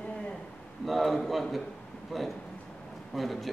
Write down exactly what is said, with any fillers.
No, the, the plant point of